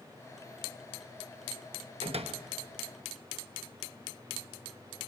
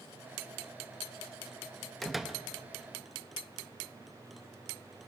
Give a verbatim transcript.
(no speech)